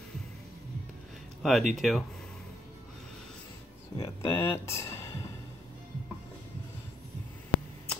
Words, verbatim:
A lot of detail. So we got that.